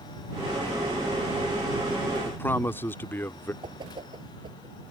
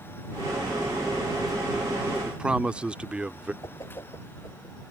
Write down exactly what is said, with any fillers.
It promises to be a very